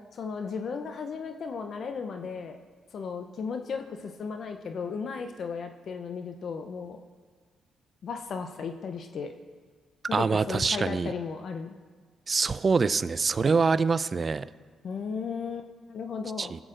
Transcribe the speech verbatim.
その自分が始めても慣れるまでその気持ちよく進まないけど、上手い人がやってるの見るともうバッサバッサいったりして、ああ、まあ何かその確か耐えられたりに。もある。そうですね。それはありますね。うーん、なるほし、ど。